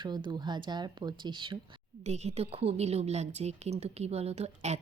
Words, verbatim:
দু হাজার পঁচিশশো। দেখে তো খুবই লোভ লাগছে, কিন্তু কি বলো তো, এত